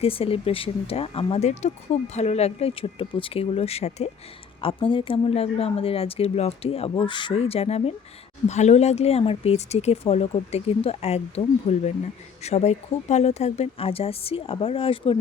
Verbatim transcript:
আজকে সেলিব্রেশনটা আমাদের তো খুব ভালো লাগলো এই ছোট্ট পুচকেগুলোর সাথে। আপনাদের কেমন লাগলো আমাদের আজকের ব্লগটি অবশ্যই জানাবেন। ভালো লাগলে আমার পেজটিকে ফলো করতে কিন্তু একদম ভুলবেন না। সবাই খুব ভালো থাকবেন। আজ আসছি, আবারও আসবো।